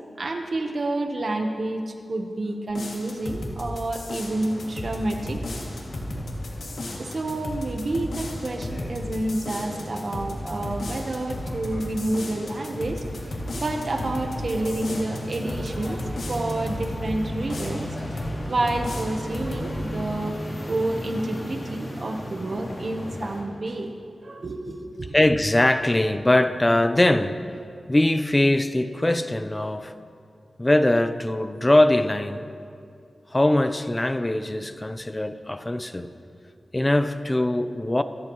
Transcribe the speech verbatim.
Unfiltered language could be confusing or even traumatic. So maybe the question isn't just about uh, whether to remove the language, but about tailoring the editions for different reasons while pursuing the core integrity of the work in some way. Exactly, but uh, then we face the question of whether to draw the line, how much language is considered offensive enough to